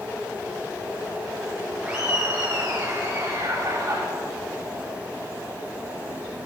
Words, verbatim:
(no speech)